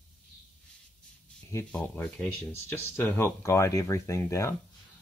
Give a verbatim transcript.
head bolt locations just to help guide everything down.